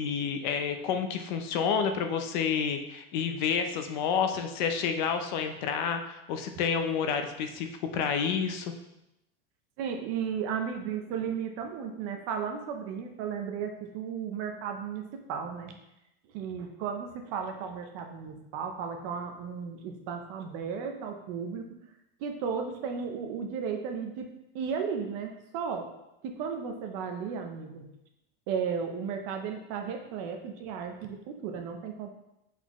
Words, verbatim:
E, eh, como que funciona para você ir ver essas mostras, se é chegar ou só entrar, ou se tem algum horário específico para isso? Sim, e amigo, isso limita muito, né? Falando sobre isso, eu lembrei aqui do mercado municipal, né? Que quando se fala que é um mercado municipal, fala que é uma- um espaço aberto ao público, que todos têm o, o direito ali de ir ali, né? Só que quando você vai ali, amigo, é, o mercado ele está repleto de arte e de cultura, não tem como